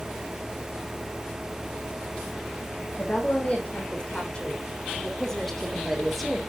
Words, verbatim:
The Babylonian camp was captured, and the prisoners taken by the Assyrian